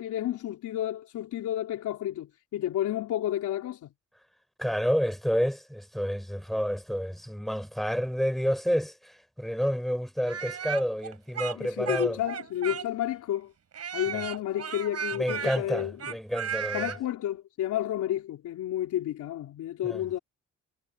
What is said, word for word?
pides un surtido de, surtido de pescado frito y te ponen un poco de cada cosa. Claro, esto es, esto es, esto es un manjar de dioses. Porque no, a mí me gusta el pescado y encima preparado. Si le gusta, si le gusta el marisco, hay una marisquería aquí. Me encanta, el, me encanta. Está en el puerto, se llama el Romerijo, que es muy típica, vamos. Viene todo ah. el mundo